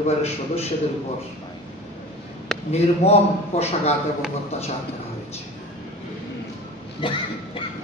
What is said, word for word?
পরিবারের সদস্যদের উপর নির্মম কষাঘাত এবং অত্যাচার করা হয়েছে।